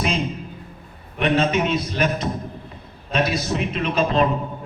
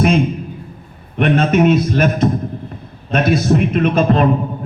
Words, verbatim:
see when nothing is left that is sweet to look upon.